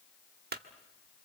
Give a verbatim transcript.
(no speech)